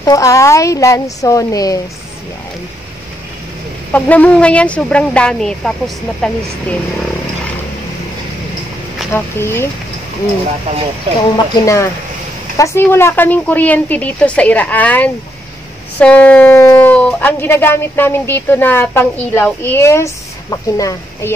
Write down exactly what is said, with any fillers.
Ito ay lansones. Yan. Pag namunga yan, sobrang dami. Tapos matamis din. Okay. Mm. Itong makina. Kasi wala kaming kuryente dito sa Iraan. So, ang ginagamit namin dito na pang ilaw is makina. Ayan.